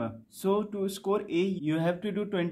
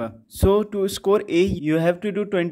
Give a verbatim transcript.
So to score A, you have to do twenty